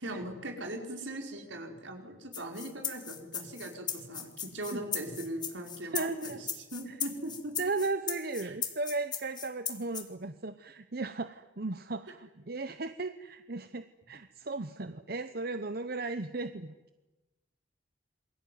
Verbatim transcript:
いやもう一回加熱するしいいかなって、あのちょっとアメリカぐらいだと出汁がちょっとさ貴重だったりする関係もあったりして汚すぎる。人が一回食べたものとかさ、いや、まあ、えー、え、そうなの。え、それをどのぐらい入れるの？